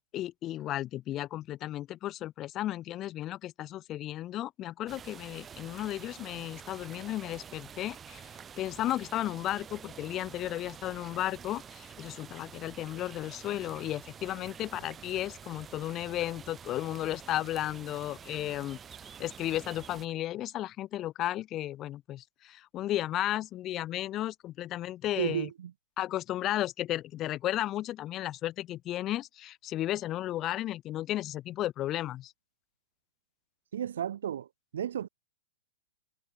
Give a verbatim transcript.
Y igual te pilla completamente por sorpresa, no entiendes bien lo que está sucediendo. Me acuerdo que me- en uno de ellos me estaba durmiendo y me desperté pensando que estaba en un barco, porque el día anterior había estado en un barco y resultaba que era el temblor del suelo. Y efectivamente para ti es como todo un evento, todo el mundo lo está hablando, em, escribes a tu familia y ves a la gente local que, bueno, pues un día más, un día menos, completamente Sí. acostumbrados, que te, que te recuerda mucho también la suerte que tienes si vives en un lugar en el que no tienes ese tipo de problemas. Sí, exacto. De hecho,